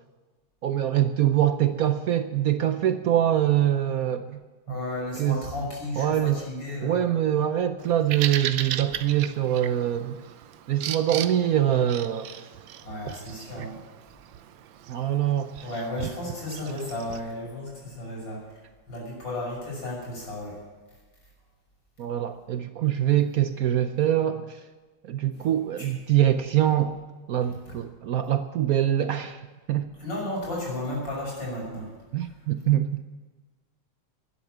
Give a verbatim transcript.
Oh, mais arrête de boire tes cafés, des cafés, toi. euh, Ouais, laisse-moi que- tranquille, je suis Ouais, laisse- fatigué. ouais, mais arrête là de, de- d'appuyer sur. euh, Laisse-moi dormir. euh. Ouais, c'est sûr. Voilà. Ouais, ouais, je pense que ce serait ça, ouais. Je pense que ce serait ça. La bipolarité, c'est un peu ça, ouais. Voilà. Et du coup, je vais. Qu'est-ce que je vais faire? Du coup, direction la, la, la poubelle. Non, non, toi, tu vas même pas l'acheter maintenant.